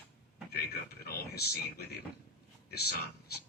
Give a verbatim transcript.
Jacob and all his seed with him, his sons,